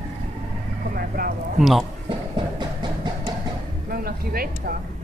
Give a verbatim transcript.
Com'è, bravo? No. Ma è una fivetta?